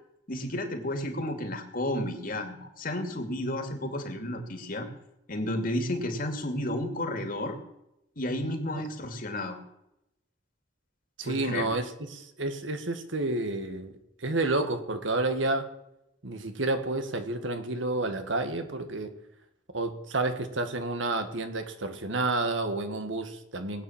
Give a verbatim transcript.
ni siquiera te puedo decir como que las combis ya. Se han subido, hace poco salió una noticia en donde dicen que se han subido a un corredor y ahí mismo han extorsionado. ¿Puedes Sí, creer? no, es, es, es, es este, es de locos porque ahora ya ni siquiera puedes salir tranquilo a la calle porque o sabes que estás en una tienda extorsionada o en un bus también